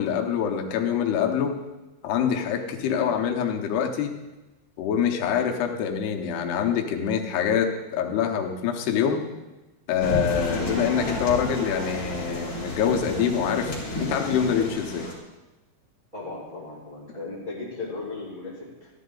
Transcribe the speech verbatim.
اللي قبله ولا الكام يوم اللي قبله عندي حاجات كتير قوي اعملها من دلوقتي، ومش عارف ابدا منين. يعني عندي كميه حاجات قبلها وفي نفس اليوم. آه بما انك انت بقى راجل يعني متجوز قديم وعارف، انت عارف اليوم ده بيمشي ازاي. طبعا طبعا طبعا انت جيت للراجل المناسب.